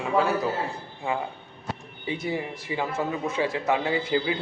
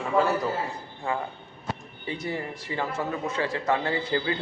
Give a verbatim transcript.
জানেন তো হ্যাঁ এই যে শ্রীরামচন্দ্র বসে আছে তার নাকি ফেভারিট